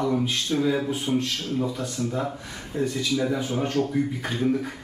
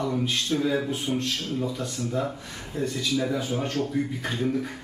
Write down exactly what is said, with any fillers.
alınmıştır ve bu sonuç noktasında seçimlerden sonra çok büyük bir kırgınlık